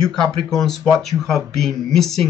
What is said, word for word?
you Capricorns, what you have been missing